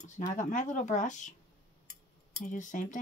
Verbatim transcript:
So now I got my little brush. I do the same thing.